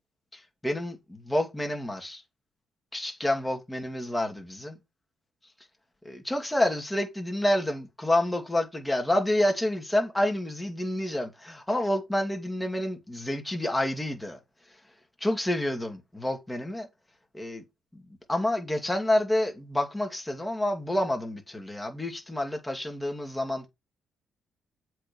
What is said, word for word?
Benim Walkman'im var. Küçükken Walkman'imiz vardı bizim. Ee, Çok severdim. Sürekli dinlerdim. Kulağımda kulaklık ya. Radyoyu açabilsem aynı müziği dinleyeceğim. Ama Walkman'le dinlemenin zevki bir ayrıydı. Çok seviyordum Walkman'imi. Ee, Ama geçenlerde bakmak istedim ama bulamadım bir türlü ya. Büyük ihtimalle taşındığımız zaman